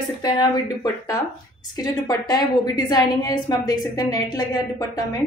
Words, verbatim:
देख सकते हैं आप ये दुपट्टा, इसकी जो दुपट्टा है वो भी डिजाइनिंग है। इसमें आप देख सकते हैं नेट लगे हैं दुपट्टा में।